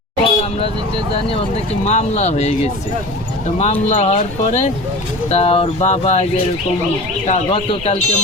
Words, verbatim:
আমরা যেটা জানি ওর নাকি মামলা হয়ে গেছে, তো মামলা হওয়ার পরে তা ওর বাবা এরকম গতকালকে